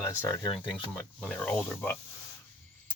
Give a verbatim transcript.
I started hearing things from my, when they were older, but